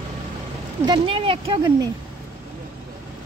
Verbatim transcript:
गन्ने वेख्यो गन्ने